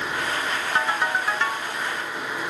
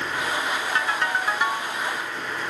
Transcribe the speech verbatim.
(no speech)